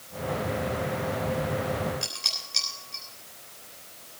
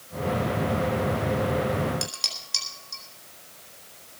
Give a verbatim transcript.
(no speech)